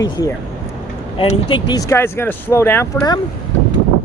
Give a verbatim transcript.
here. And you think these guys are going to slow down for them?